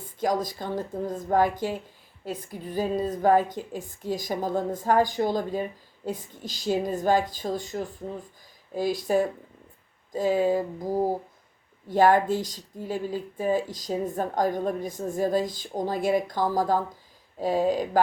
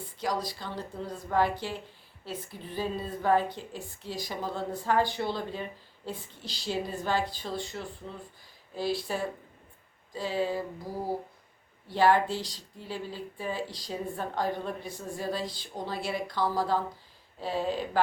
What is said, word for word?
eski alışkanlıklarınız, belki eski düzeniniz, belki eski yaşam alanınız, her şey olabilir. Eski iş yeriniz, belki çalışıyorsunuz. E, işte e, bu yer değişikliğiyle birlikte iş yerinizden ayrılabilirsiniz ya da hiç ona gerek kalmadan e,